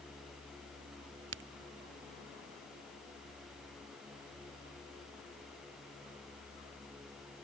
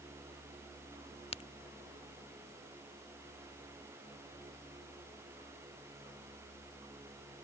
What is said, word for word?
(no speech)